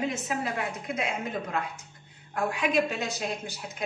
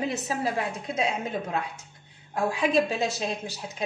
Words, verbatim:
من السمنه بعد كده اعملي براحتك، او حاجه ببلاش اهي مش هتكلم